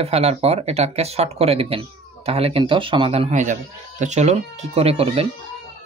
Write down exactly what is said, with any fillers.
ফেলার পর এটাকে শর্ট করে দিবেন, তাহলে কিন্তু সমাধান হয়ে যাবে। তো চলুন কি করে করবেন।